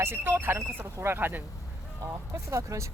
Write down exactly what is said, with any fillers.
다시 또 다른 코스로 돌아가는 어, 코스가 그런 식으로